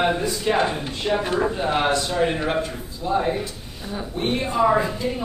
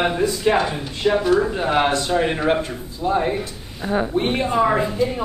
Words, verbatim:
Uh, this is Captain Shepard. Uh, sorry to interrupt your flight. Uh, we are hitting